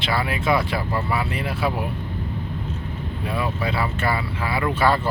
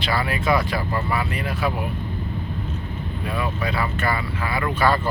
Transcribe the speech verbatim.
เช้านี้ก็จะประมาณนี้นะครับผมเดี๋ยวไปทำการหาลูกค้าก่อน